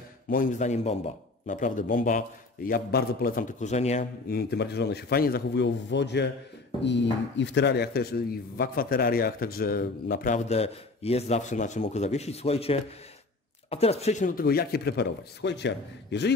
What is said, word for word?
moim zdaniem bomba. Naprawdę bomba. Ja bardzo polecam te korzenie, tym bardziej, że one się fajnie zachowują w wodzie i, i w terariach też, i w akwaterariach, także naprawdę jest zawsze na czym oko zawiesić. Słuchajcie, a teraz przejdźmy do tego, jak je preparować. Słuchajcie, jeżeli